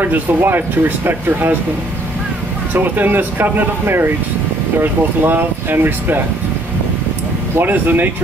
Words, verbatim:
As the wife to respect her husband. So within this covenant of marriage, there is both love and respect. What is the nature